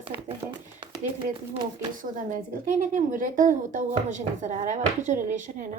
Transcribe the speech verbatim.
सकते हैं। देख लेती हूँ ओके सो द मैजिकल, कहीं ना कहीं मिरेकल होता हुआ मुझे नज़र आ रहा है। आपकी जो रिलेशन है ना